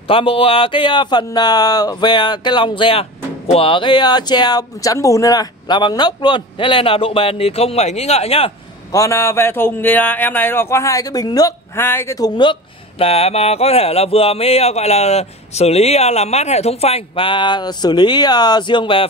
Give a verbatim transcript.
Toàn bộ cái phần về cái lòng dè của cái che chắn bùn này này là bằng nóc luôn, thế nên là độ bền thì không phải nghĩ ngợi nhá. Còn về thùng thì là em này nó có hai cái bình nước, hai cái thùng nước để mà có thể là vừa mới gọi là xử lý làm mát hệ thống phanh và xử lý riêng về